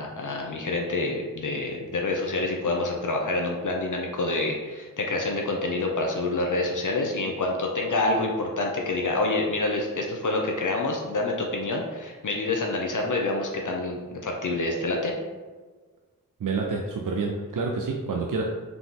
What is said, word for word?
a, a mi gerente de, de redes sociales y podamos trabajar en un plan dinámico de, de creación de contenido para subirlo a redes sociales, y en cuanto tenga algo importante que diga, oye, mira, esto fue lo que creamos, dame tu opinión, me ayudes a analizarlo y veamos qué tan factible es. ¿Te late? Me late, súper bien. Claro que sí, cuando quiera.